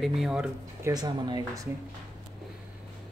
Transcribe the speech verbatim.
में और क्या सामान आएगा इसमें?